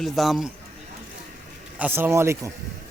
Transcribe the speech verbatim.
দাম। আসসালামু আলাইকুম।